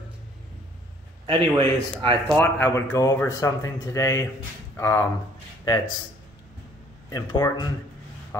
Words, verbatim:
Anyways, I thought I would go over something today um, that's important.